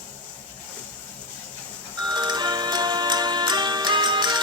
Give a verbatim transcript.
(no speech)